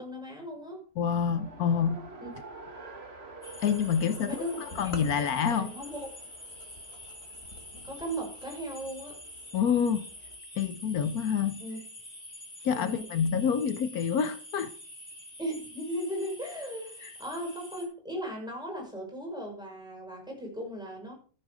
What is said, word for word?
Đông Nam Á luôn á. Wow, ồ. Ừ. Ê, nhưng mà kiểu sao thấy có con gì lạ lạ không? Có mua, có cá mập, cá heo luôn á. Ồ, ê, cũng được quá ha. Ừ. Chứ ở bên mình sở thú như thế kỳ quá. Ờ, có, có, ý là nó là sở thú và và, và cái thủy cung là nó